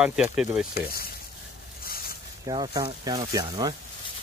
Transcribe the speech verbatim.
Avanti a te dove sei. Piano piano, piano, piano eh.